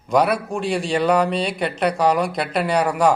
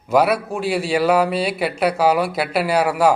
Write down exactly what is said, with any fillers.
வரக்கூடியது எல்லாமே கெட்ட காலம், கெட்ட நேரம்தான்.